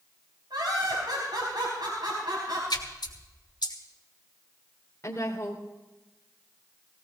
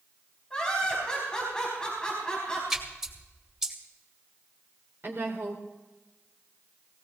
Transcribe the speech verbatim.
And I hope